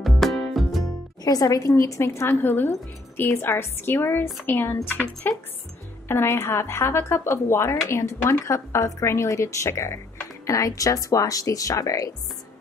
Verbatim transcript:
Here's everything you need to make tanghulu. These are skewers and toothpicks, and then I have half a cup of water and one cup of granulated sugar. And I just washed these strawberries.